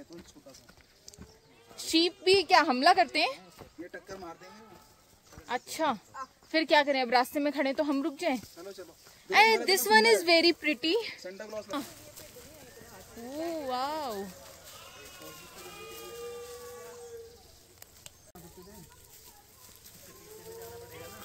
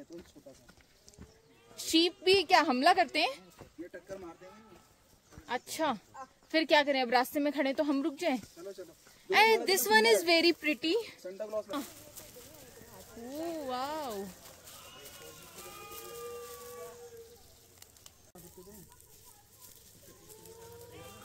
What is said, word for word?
Sheep भी क्या हमला करते हैं? ये टक्कर मारते हैं। अच्छा, फिर क्या करें? अब रास्ते में खड़े तो हम रुक जाएं? चलो चलो। And this one is very pretty. Oh wow,